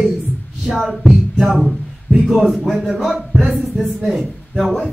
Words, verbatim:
days shall be doubled. Because when the Lord blesses this man, the wife